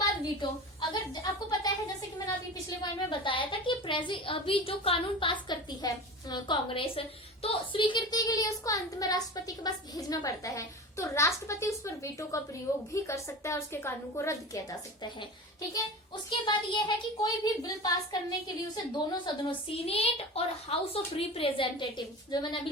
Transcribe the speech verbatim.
पद तो अगर आपको पता है, जैसे कि मैंने अभी पिछले पॉइंट में बताया था कि प्रेसिडेंट अभी जो कानून पास करती है कांग्रेस, तो स्वीकृति के लिए उसको अंत में राष्ट्रपति के पास भेजना पड़ता है, तो राष्ट्रपति उस पर वीटो का प्रयोग भी कर सकता है और उसके कानून को रद्द किया जा सकता है। ठीक है, उसके बाद यह है कि कोई भी बिल पास करने के लिए उसे दोनों सदनों, सीनेट और हाउस ऑफ रिप्रेजेंटेटिव, जो मैंने अभी